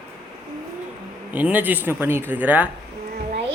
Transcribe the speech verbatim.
என்ன ஜிஷ்ணு பண்ணிட்டு இருக்கிற?